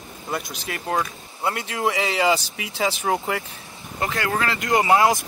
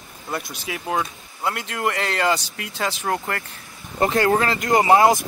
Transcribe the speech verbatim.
electric skateboard. Let me do a uh, speed test real quick. Okay, we're gonna do a miles